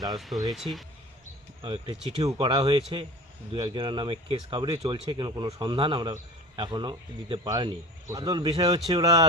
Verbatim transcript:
দ্বারস্থ হয়েছি, একটা চিঠিও করা হয়েছে, দু একজনের নামে কেস কাবড়ে চলছে, কিন্তু কোনো সন্ধান আমরা এখনও দিতে পারিনি। আসল বিষয় হচ্ছে ওরা